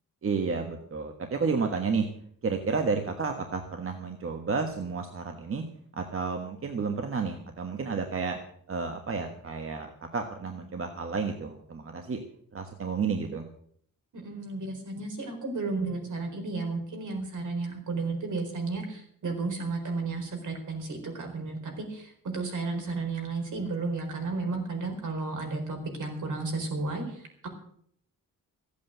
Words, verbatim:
Iya betul. Tapi aku juga mau tanya nih, kira-kira dari Kakak apakah pernah mencoba semua saran ini atau mungkin belum pernah nih? Atau mungkin ada kayak, eee, apa ya, kayak Kakak pernah mencoba hal lain gitu untuk mengatasi rasa canggung ini gitu? Mhm, biasanya sih aku belum dengan saran ini ya, mungkin yang saran yang aku dengar itu biasanya gabung sama temen yang sefrekuensi itu Kak, bener. Tapi untuk saran-saran yang lain sih belum ya, karena memang kadang kalau ada topik yang kurang sesuai,